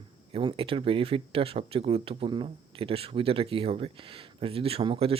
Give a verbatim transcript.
এবং এটার বেনিফিটটা সবচেয়ে গুরুত্বপূর্ণ, যেটা সুবিধাটা কী হবে, যদি সমকাজের